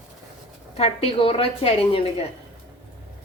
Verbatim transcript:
കട്ടി കുറച്ചരിഞ്ഞെടുക്കുക.